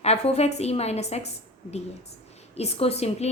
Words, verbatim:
F of x E minus x D x. इसको simply